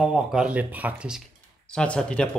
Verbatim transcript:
For at gøre det lidt praktisk, så har jeg taget de der